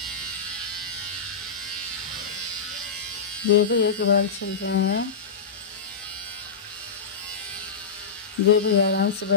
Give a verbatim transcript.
गोभी एक बार चल रहे हैं, गोभी आराम से